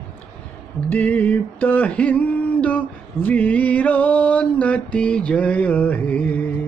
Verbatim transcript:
दीप्त हिंदू वीरोन्नति जय हे।